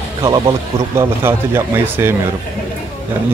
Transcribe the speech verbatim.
Kalabalık gruplarla tatil yapmayı sevmiyorum. Yani